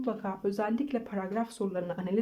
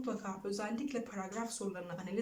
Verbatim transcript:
Mutlaka özellikle paragraf sorularını analiz